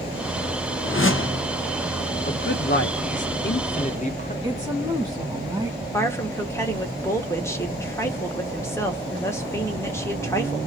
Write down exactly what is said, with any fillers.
A good life is infinitely... It's a moose, all right. Far from coquetting with Boldwood, she had trifled with himself, and thus feigning that she had trifled.